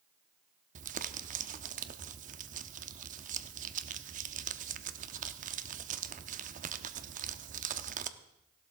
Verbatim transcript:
(no speech)